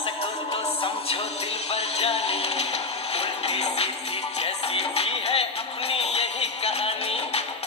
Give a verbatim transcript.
सको तो समझो दिल पर जाने, उल्टी सीधी जैसी भी है अपनी यही कहानी।